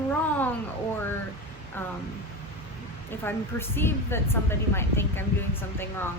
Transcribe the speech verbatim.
wrong, or um, if I'm perceived that somebody might think I'm doing something wrong,